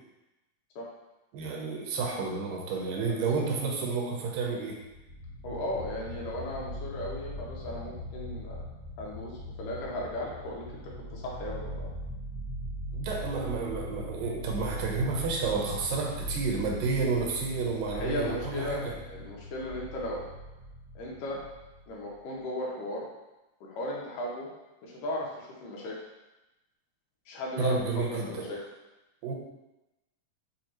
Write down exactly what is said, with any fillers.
صح. يعني صح ولا أنا غلطان؟ يعني لو أنت في نفس الموقف هتعمل إيه؟ هو اه يعني لو انا مصر قوي خلاص انا ممكن هندوس وفي الاخر هرجع لك واقول لك انت كنت صح يا بابا، فاهم؟ لا ما ما ما ما طب ما هتجربة فاشلة وهتخسرك كتير ماديا ونفسيا هي ومعنويا وكل المشكلة حاجة. المشكلة اللي انت لو انت لما تكون جوه الحوار والحوار انت حابه مش هتعرف تشوف المشاكل، مش حد بيعرف كلام جميل يفكر في جدا. المشاكل.